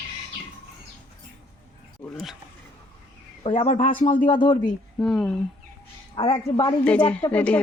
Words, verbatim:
ওই আবার ভাসমাল দিবা ধরবি হুম আর একটা বাড়ি দিয়ে একটা